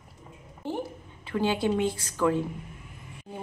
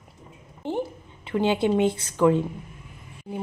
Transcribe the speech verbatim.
ধুনীয়াকৈ মিক্স কৰিম।